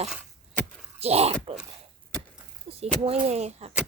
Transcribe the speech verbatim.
แจกสีหัวใหญ่ค่ะ